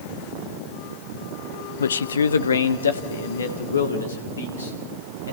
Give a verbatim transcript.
But she threw the grain deftly amid the wilderness of beaks.